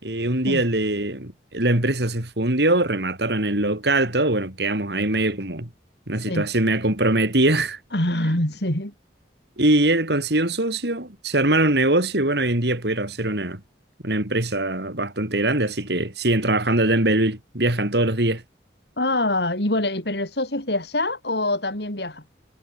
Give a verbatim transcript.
Eh, un día Mm. le- la empresa se fundió, remataron el local, todo, bueno, quedamos ahí medio como una Sí. situación medio comprometida. Ah, sí. Y él consiguió un socio, se armaron un negocio y bueno, hoy en día pudieron hacer una, una empresa bastante grande, así que siguen trabajando allá en Belleville, viajan todos los días. Ah, y bueno, ¿y pero el socio es de allá o también viaja?